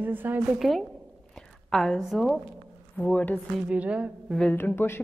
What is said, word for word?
diese Seite ging. Also wurde sie wieder wild und buschig.